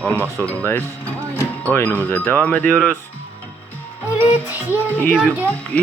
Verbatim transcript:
olmak zorundayız. Oyunumuza devam ediyoruz. Evet, yerini iyi gördüm. Bir, iyi